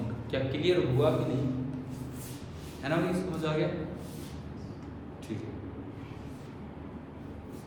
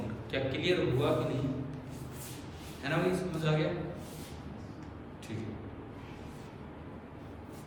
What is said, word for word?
क्या क्लियर हुआ तो नहीं? है ना, समझ आ गया? ठीक है।